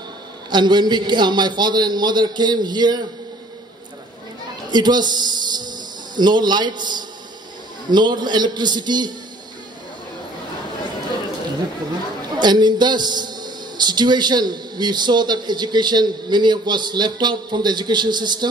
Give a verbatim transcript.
And when we, uh, my father and mother came here, it was no lights, no electricity. And in this situation, we saw that education, many of us left out from the education system.